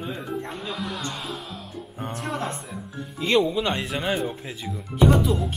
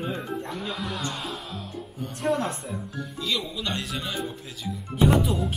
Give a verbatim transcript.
양옆으로 아. 채워놨어요. 이게 옥은 아니잖아요, 옆에 지금. 이것도 옥이